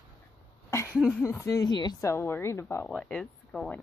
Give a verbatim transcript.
You're so worried about what is going on.